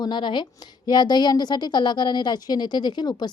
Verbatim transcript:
होणार आहे। या दहीहंडीसाठी कलाकार आणि राजकीय नेते देखील उपस्थित